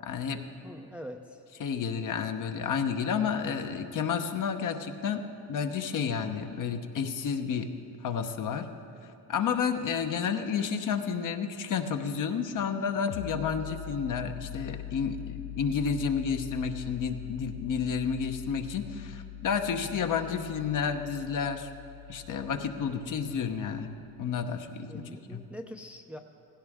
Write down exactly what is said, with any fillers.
Yani hep Hımm, evet. şey gelir yani böyle aynı gelir ama, eee, Kemal Sunal gerçekten bence şey yani böyle eşsiz bir havası var. Ama ben, eee, genellikle Yeşilçam filmlerini küçükken çok izliyordum. Şu anda daha çok yabancı filmler, işte, İng İngilizcemi geliştirmek için, dil dil dillerimi geliştirmek için daha çok, işte, yabancı filmler, diziler, işte, vakit buldukça izliyorum yani. Onlar daha çok ilgimi Eee, çekiyor. ne tür ya